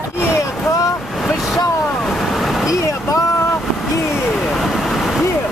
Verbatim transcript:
叶科分上，叶八叶叶。